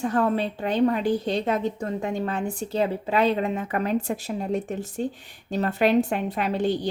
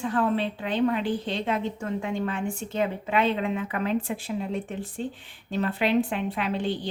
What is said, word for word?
ಸಹ ಒಮ್ಮೆ ಟ್ರೈ ಮಾಡಿ ಹೇಗಾಗಿತ್ತು ಅಂತ ನಿಮ್ಮ ಅನಿಸಿಕೆ ಅಭಿಪ್ರಾಯಗಳನ್ನು ಕಮೆಂಟ್ ಸೆಕ್ಷನ್ನಲ್ಲಿ ತಿಳಿಸಿ. ನಿಮ್ಮ ಫ್ರೆಂಡ್ಸ್ ಆ್ಯಂಡ್ ಫ್ಯಾಮಿಲಿ